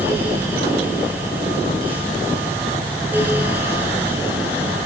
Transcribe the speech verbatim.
(no speech)